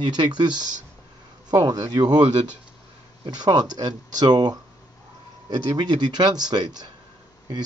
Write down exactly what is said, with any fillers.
you take this phone and you hold it in front, and so it immediately translates.